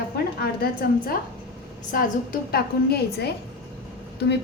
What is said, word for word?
आपण अर्धा चमचा साजूक तूप टाकून घ्यायचं आहे. तुम्ही